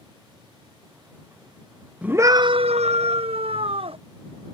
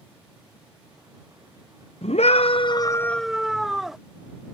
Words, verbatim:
No!